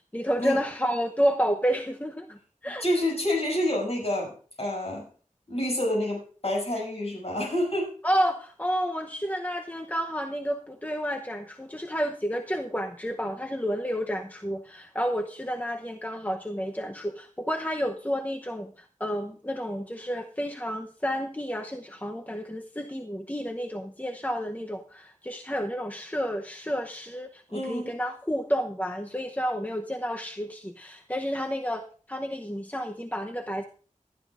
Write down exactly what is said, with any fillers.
里头真的好多宝贝。就是确实是有那个，呃，绿色的那个白菜玉是吧？哦，哦，我去的那天刚好那个不对外展出，就是它有几个镇馆之宝，它是轮流展出，然后我去的那天刚好就没展出。不过它有做那种，呃，那种就是非常三 D 啊，甚至好像我感觉可能四 D、五 D 的那种介绍的那种，就是它有那种设设施，你可以跟嗯。它互动玩。所以虽然我没有见到实体，但是它那个它那个影像已经把那个白